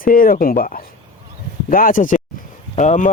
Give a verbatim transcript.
সেরকম বাস গাছ আছে। আমার